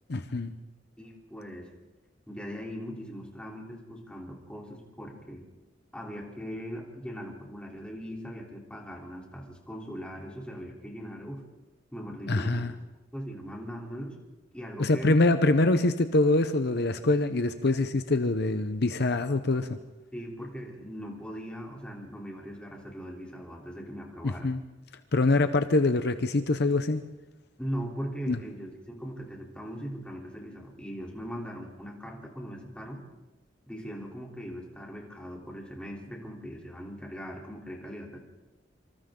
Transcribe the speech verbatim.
Ujú. Y pues ya de ahí muchísimos trámites buscando cosas porque había que llenar un formulario de visa, había que pagar unas tasas consulares, o sea, había que llenar, uf, mejor dicho, Ajá. pues ir mandándolos. Y O algo sea, que primero, primero hiciste todo eso, lo de la escuela, y después hiciste lo del visado, todo eso. sí, porque no podía, o sea, no me iba a arriesgar a hacerlo del visado antes de que me Ujú. aprobaran. Pero no era parte de los requisitos, algo así. No, porque No. ellos dicen como que te aceptamos y tú tramitas el visado. Y ellos me mandaron una carta cuando me aceptaron diciendo como que iba a estar becado por el semestre, como que ellos se iban a encargar, como que de calidad.